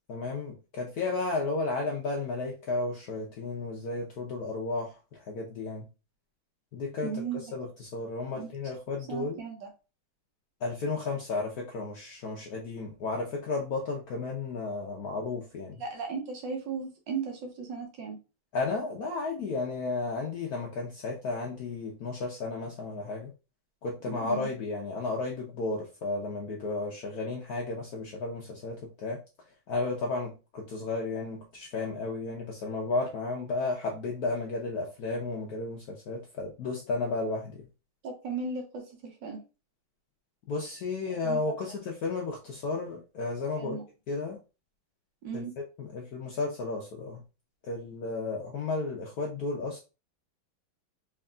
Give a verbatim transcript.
تمام. كانت فيها بقى اللي هو العالم بقى، الملائكة والشياطين وازاي يطردوا الأرواح والحاجات دي يعني. دي كانت مم. القصة باختصار. هما الاتنين الأخوات سنة دول. كام ده؟ ألفين وخمسة على فكرة، مش مش قديم. وعلى فكرة البطل كمان آه، معروف يعني. لا لا، انت شايفه، انت شفته سنة كام؟ أنا لا عادي يعني. عندي لما كانت ساعتها عندي اتناشر سنة مثلا ولا حاجة. كنت مع مم. قرايبي يعني، أنا قرايبي كبار، فلما بيبقوا شغالين حاجة مثلا بيشغلوا مسلسلات وبتاع. أنا بقى طبعا كنت صغير يعني، ما كنتش فاهم قوي يعني. بس لما بقعد معاهم بقى حبيت بقى مجال الأفلام ومجال المسلسلات، فدوست أنا بقى لوحدي. طب كمل لي قصة الفيلم. بصي، هو قصة المسلسل. الفيلم باختصار آه، زي ما بقول الم... كده. مم. الفيلم المسلسل أقصد اه ال- هما الإخوات دول أصلا